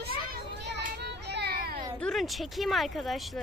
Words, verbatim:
Durun çekeyim arkadaşlar.